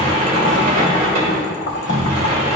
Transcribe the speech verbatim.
(no speech)